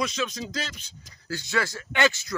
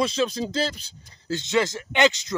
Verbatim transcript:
push-ups and dips is just extra.